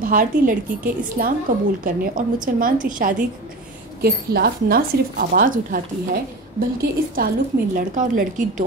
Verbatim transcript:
भारतीय लड़की के इस्लाम कबूल करने और मुसलमान से शादी के ख़िलाफ़ ना सिर्फ आवाज़ उठाती है बल्कि इस ताल्लुक़ में लड़का और लड़की